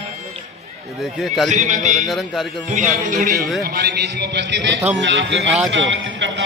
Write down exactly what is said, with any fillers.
ये देखिए कार्यक्रम रंगारंग कार्यक्रमों का आनंद लेते हुए प्रथम आज